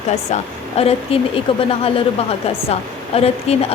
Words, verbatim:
Kasa, Aratkin Ikabanahalar Bahakasa, Aratkin